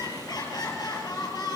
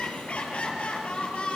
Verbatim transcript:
(no speech)